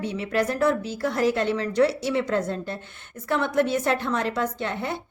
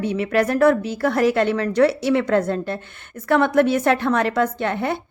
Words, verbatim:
B में present और B का हर एक एलिमेंट जो है ए में प्रेजेंट है। इसका मतलब ये सेट हमारे पास क्या है,